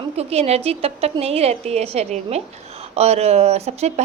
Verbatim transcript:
क्योंकि एनर्जी तब तक नहीं रहती है शरीर में। और सबसे